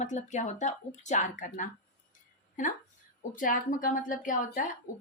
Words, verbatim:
मतलब क्या होता है? उपचार करना, है ना। उपचारात्मक का मतलब क्या होता है?